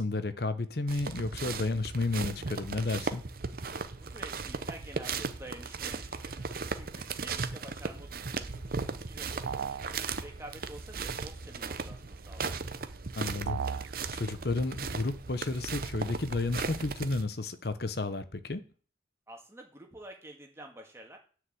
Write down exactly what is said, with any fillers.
Rekabeti mi yoksa dayanışmayı mı öne çıkarır? Ne dersin? Genelde dayanışma. İşte başarma rekabet olsa bile çok seviyorlar aslında. Anladım. Çocukların grup başarısı köydeki dayanışma kültürüne nasıl katkı sağlar peki? Aslında grup olarak elde edilen başarılar